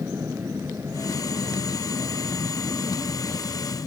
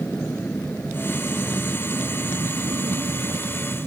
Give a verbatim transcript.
(no speech)